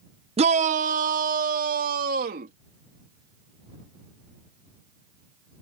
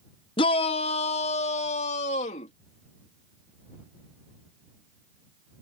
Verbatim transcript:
Gol!